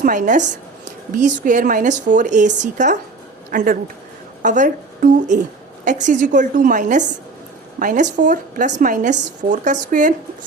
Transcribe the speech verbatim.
minus B square minus four ए सी का under root our to A x is equal to minus minus four plus minus four का square